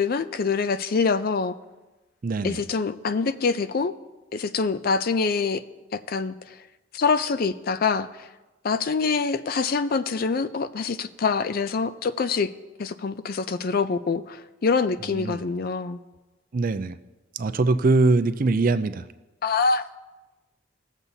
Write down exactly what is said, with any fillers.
면 그 노래가 질려서 이제 네네. 좀 안 듣게 되고 이제 좀 나중에 약간 서랍 속에 있다가 나중에 다시 한번 들으면 '어 다시 좋다.' 이래서 쪼끔씩 계속 반복해서 더 들어보고 요런 음. 느낌이거든요. 네네. 아 저도 그 느낌을 이해합니다. 아.